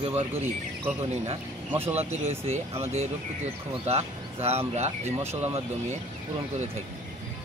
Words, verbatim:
ব্যবহার করি কখনোই না। মশলাতে রয়েছে আমাদের রোগ প্রতিরোধ ক্ষমতা, যা আমরা এই মশলার মাধ্যমে পূরণ করে থাকি।